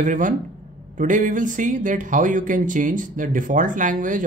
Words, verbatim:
Everyone, today we will see that how you can change the default language